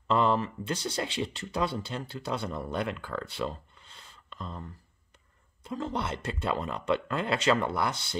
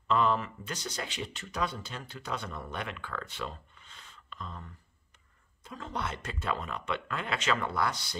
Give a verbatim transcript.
Um, this is actually a two thousand ten two thousand eleven card, so um, don't know why I picked that one up, but I actually on the last